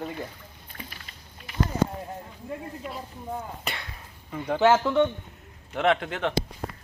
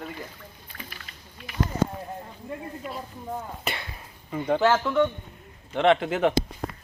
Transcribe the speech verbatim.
Ntar. Tuh, tuh. Dora, tuh dia tuh.